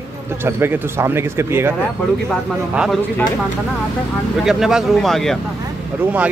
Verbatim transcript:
तो छत पे के तू सामने किसके पिएगा? बड़ों की बात मानो, बड़ों की बात मानता ना, क्योंकि अपने पास रूम आ गया, रूम आ गया।